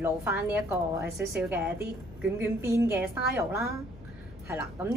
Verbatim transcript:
露翻呢一個誒少少嘅一啲捲捲邊嘅 style 啦，係啦，咁。